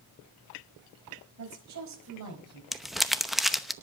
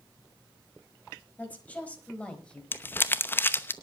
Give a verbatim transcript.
That's just like you.